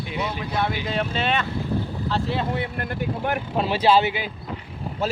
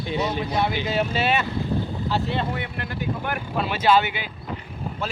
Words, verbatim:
બહુ મજા આવી ગઈ અમને. આ છે હું એમને નથી ખબર પણ મજા આવી ગઈ.